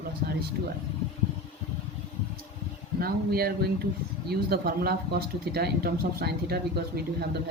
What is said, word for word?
plus R is two R. Now we are going to use the formula of cos two theta in terms of sin theta because we do have the